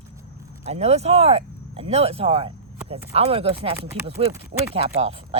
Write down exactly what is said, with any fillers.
I know it's hard. I know it's hard. Because I want to go snatch some people's wig, wig cap off. Like,